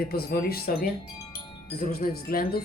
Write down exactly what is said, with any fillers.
Ty pozwolisz sobie z różnych względów